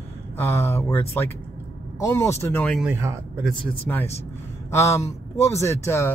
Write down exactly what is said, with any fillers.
uh, where it's like almost annoyingly hot, but it's it's nice. Um, what was it? Uh,